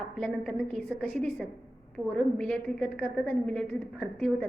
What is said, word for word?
आपल्यानंतर केस कशी दिसतात, पोरं मिलिटरी कट करतात आणि मिलिटरीत भरती होतात.